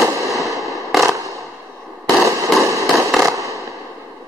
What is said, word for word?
(no speech)